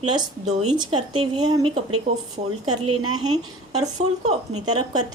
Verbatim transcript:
plus दो inch करते हुए हमें कपड़े को फोल्ड कर लेना है और फोल्ड को अपनी तरफ करते